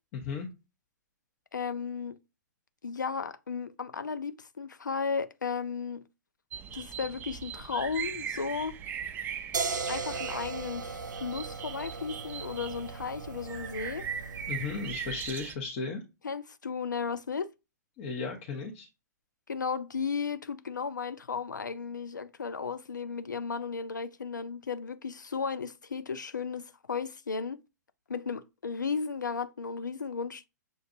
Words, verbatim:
Mhm. Ähm, ja, im am allerliebsten Fall, ähm, das wäre wirklich 'n Traum so einfach 'n eigenen Fluss vorbeifließen oder so 'n Teich oder so 'n See. Mhm, ich verstehe, ich verstehe. Kennst du Nara Smith? Ja, kenne ich. Genau, die tut genau meinen Traum eigentlich aktuell ausleben mit ihrem Mann und ihren drei Kindern. Die hat wirklich so ein ästhetisch schönes Häuschen mit 'nem Riesengarten und Riesengrundst